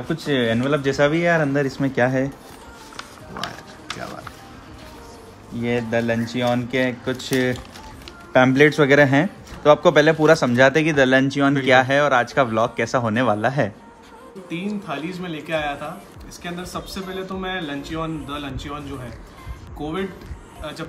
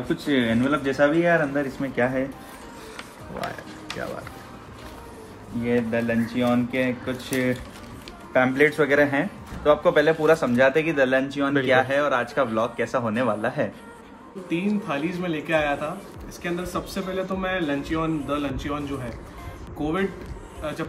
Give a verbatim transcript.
कुछ एनवेलप जैसा भी यार अंदर, इसमें क्या है? वाह क्या बात है। ये द लंचियन के कुछ पैम्पलेट्स वगैरह हैं। तो आपको पहले पूरा समझाते कि द लंचियन क्या है और आज का व्लॉग कैसा होने वाला है। तीन थालीज में लेके आया था। इसके अंदर सबसे पहले तो मैं लंचियन द लंचियन जो है, कोविड जब